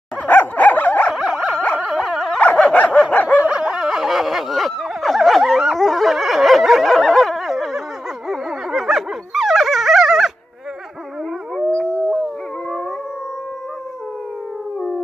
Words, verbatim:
(no speech)